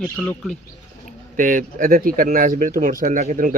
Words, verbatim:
ਇੱਥੋਂ ਲੋਕਲੀ। ਤੇ ਇਹਦਾ ਕੀ ਕਰਨਾ ਸੀ ਵੀਰੇ, ਤੂੰ ਮੋਟਰਸਾਈਕਲ ਲਾ ਕੇ ਤੈਨੂੰ